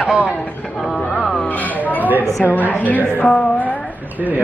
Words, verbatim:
Oh. Oh. So we're here for